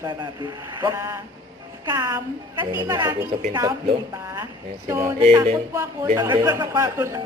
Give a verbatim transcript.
natin. Wag uh, scam kasi maraming scam, di ba? So, natakot po ako sa sapatos.